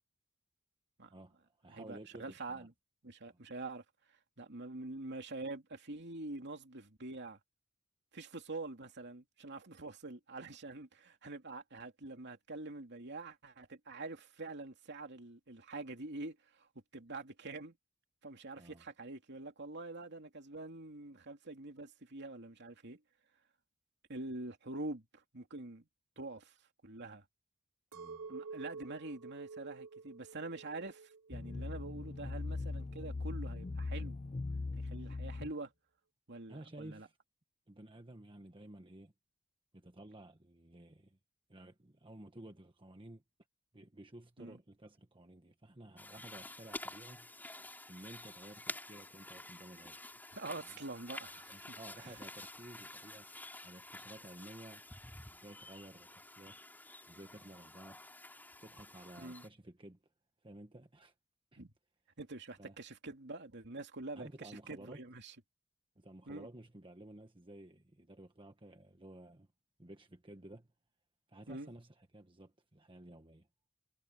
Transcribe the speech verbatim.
ما اه هيحاول هيبقى شغال في يلبسك اه. عقله، مش ه- مش هيعرف. لا، ما- مش هيبقى في نصب في بيع، مفيش فصال مثلا، مش هنعرف نفاصل علشان هنبقى هت... لما هتكلم البياع هتبقى عارف فعلا سعر ال- الحاجة دي ايه وبتتباع بكام. فمش هيعرف اه يضحك عليك يقول لك والله لا ده انا كسبان خمسة جنيه بس فيها، ولا مش عارف ايه. الحروب ممكن تقف كلها. مم. م- لا، دماغي دماغي سرحت كتير، بس انا مش عارف يعني اللي انا بقوله ده هل مثلا كده كله هيبقى حلو، هيخلي الحياة حلوة انا ولا ولا لا. شايف البني ادم يعني دايما ايه بيتطلع ل... يعني اول ما توجد القوانين بي- بيشوف مم. طرق لكسر القوانين دي، فاحنا واحد هيخترع طريقة ان انت تغير تفكيرك وانت واقف قدام الراجل. اصلا بقى. اه ده هيبقى تركيز وطريقة، هيبقى ابتكارات علمية ازاي تغير تفكيرك، ازاي تخدع قدامك، تضحك على مم. كاشف الكذب، فاهم انت؟ انت مش محتاج كشف كذب بقى، ده الناس كلها فعارف بقت بتاع كشف كذب وهي المخابرات، ماشيه. بتاع امم. المخابرات مش كان بيعلموا الناس ازاي يقدروا يخدعوا كده، اللي هو بيكشف الكذب ده. فهتحصل امم. نفس الحكاية بالظبط في الحياة اليومية.